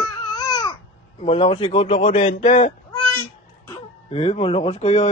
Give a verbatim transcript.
Malakas ikaw sa kurente. Eh, malakas kaya